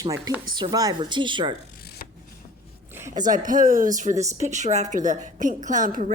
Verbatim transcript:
my Pink Survivor t-shirt as I pose for this picture after the Pink Clown Parade.